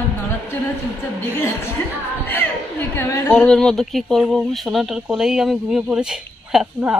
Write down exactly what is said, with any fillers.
গরমের মধ্যে কি করবো, সোনাটার কোলেই আমি ঘুমিয়ে পড়েছি এখনো।